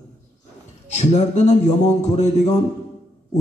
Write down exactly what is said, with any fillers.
Shulardan ham yomon ko'radigan